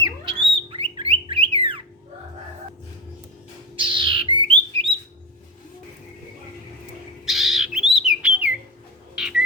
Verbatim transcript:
(no speech)